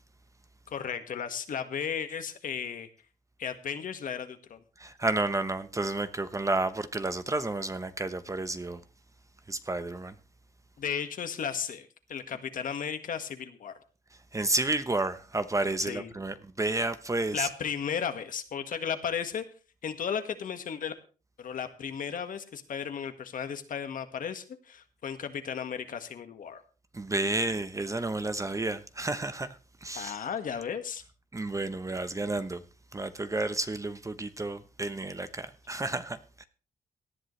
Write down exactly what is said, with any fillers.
Correcto, las, la B es eh, Avengers, la era de Ultron. Ah, no, no, no. Entonces me quedo con la A porque las otras no me suena que haya aparecido Spider-Man. De hecho, es la C, el Capitán América Civil War. En Civil War aparece la Sí, primera. Vea pues. la primera vez. O sea que le aparece en todas las que te mencioné, pero la primera vez que Spider-Man, el personaje de Spider-Man aparece, fue en Capitán América Civil War. Ve, esa no me la sabía. Ah, ya ves. Bueno, me vas ganando. Me va a tocar subirle un poquito el nivel acá.